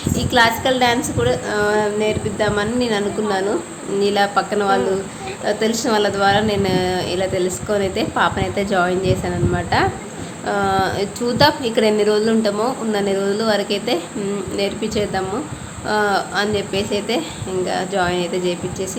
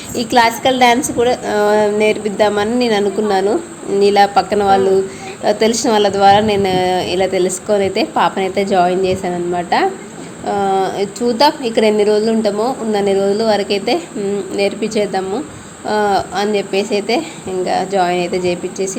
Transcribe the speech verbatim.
ఈ classical dance కూడా నేర్పిద్దామని నేను అనుకున్నాను. ఇలా పక్కన వాళ్ళు తెలిసిన వాళ్ళ ద్వారా నేను ఇలా తెలుసుకొని అయితే పాపనైతే జాయిన్ చేశాను అనమాట. చూద్దాం ఇక్కడ ఎన్ని రోజులు ఉంటామో ఉన్నన్ని రోజులు వరకు అయితే నేర్పించేద్దాము అని చెప్పేసి అయితే ఇంకా జాయిన్ అయితే చేయించేసి